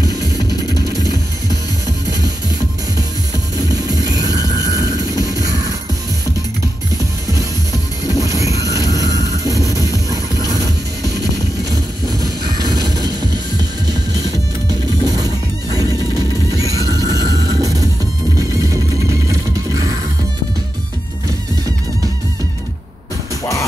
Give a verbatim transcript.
(no speech)